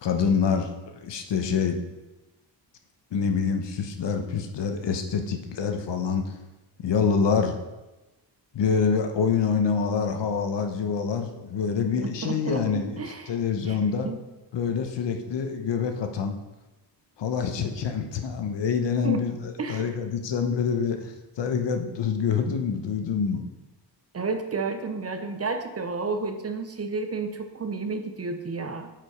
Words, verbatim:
kadınlar işte şey ne bileyim süsler, püsler, estetikler falan, yalılar, böyle oyun oynamalar, havalar, civalar, böyle bir şey yani televizyonda böyle sürekli göbek atan, halay çeken, tamam, eğlenen bir tarikat. Hiç sen böyle bir tarikat gördün mü, duydun mu? Evet, gördüm gördüm. Gerçekten o hocanın şeyleri benim çok komiğime gidiyordu ya.